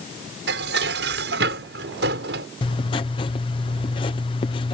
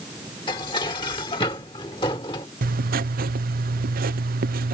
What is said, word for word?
(no speech)